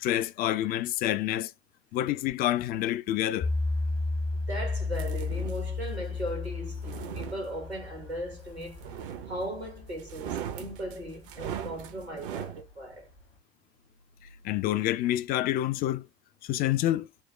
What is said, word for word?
stress, arguments, sadness. What if we can't handle it together? That's valid. Emotional maturity is key. People often underestimate how much patience, empathy, and compromise are required. And don't get me started on so- social